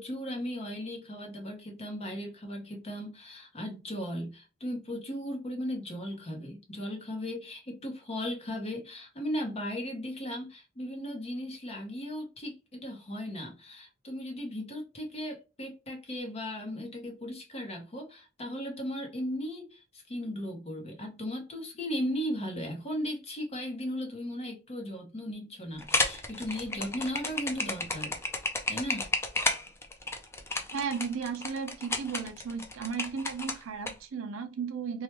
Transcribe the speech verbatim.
প্রচুর আমি অয়েলি খাবার দাবার খেতাম, বাইরের খাবার খেতাম। আর জল, তুমি প্রচুর পরিমাণে জল খাবে, জল খাবে, একটু ফল খাবে। আমি না বাইরে দেখলাম বিভিন্ন জিনিস লাগিয়েও ঠিক এটা হয় না। তুমি যদি ভিতর থেকে পেটটাকে বা এটাকে পরিষ্কার রাখো, তাহলে তোমার এমনি স্কিন গ্লো করবে। আর তোমার তো স্কিন এমনিই ভালো। এখন দেখছি কয়েকদিন হলো তুমি মনে হয় একটু যত্ন নিচ্ছ না। একটু নিজের যত্ন নেওয়াটাও কিন্তু দরকার, তাই না? হ্যাঁ দিদি, আসলে ঠিকই বলেছো। আমার স্কিনটা একদম খারাপ ছিল না, কিন্তু ইদানিং